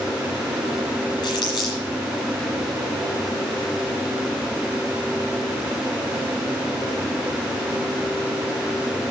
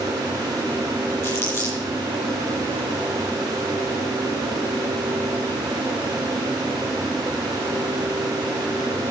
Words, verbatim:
(no speech)